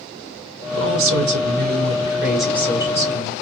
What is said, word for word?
All sorts of new and crazy social schemes.